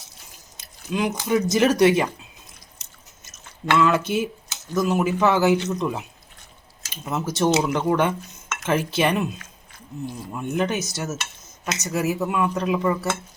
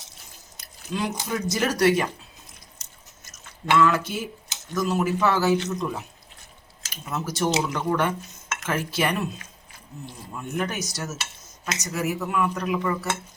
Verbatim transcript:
നമുക്ക് ഫ്രിഡ്ജിലെടുത്ത് വയ്ക്കാം. നാളേക്ക് ഇതൊന്നും കൂടി പാകമായിട്ട് കിട്ടൂല. അപ്പോൾ നമുക്ക് ചോറിൻ്റെ കൂടെ കഴിക്കാനും നല്ല ടേസ്റ്റ്. അത് പച്ചക്കറിയൊക്കെ മാത്രമുള്ളപ്പോഴൊക്കെ